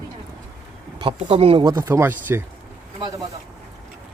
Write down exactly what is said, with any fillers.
밥 볶아 먹는 것보다 더 맛있지? 맞아 맞아.